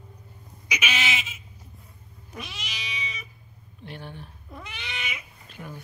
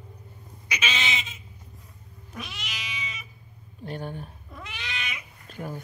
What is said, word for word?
Ayun na na.